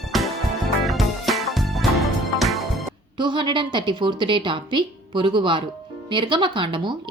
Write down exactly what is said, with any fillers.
Two hundred and thirty fourth day topic పొరుగువారు. నిర్గమకాండము